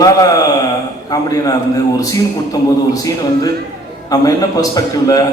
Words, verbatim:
காமெடியனாக இருந்து ஒரு சீன் கொடுத்தம்போது ஒரு சீன் வந்து நம்ம என்ன பெர்ஸ்பெக்டிவ்ல